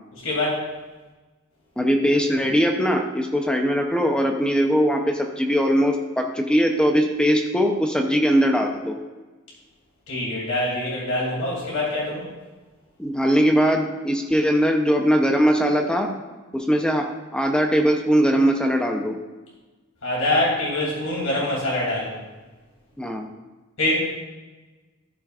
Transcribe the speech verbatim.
उसके बाद अब ये पेस्ट रेडी है अपना, इसको साइड में रख लो और अपनी देखो वहाँ पे सब्जी भी ऑलमोस्ट पक चुकी है, तो अब इस पेस्ट को उस सब्जी के अंदर डाल दो। ठीक है, डाल दिए, डाल दूंगा। उसके बाद क्या करूँ? डालने के बाद इसके अंदर जो अपना गरम मसाला था उसमें से आधा टेबल स्पून गरम मसाला डाल दो। आधा टेबल स्पून गरम मसाला डाल। हाँ, फिर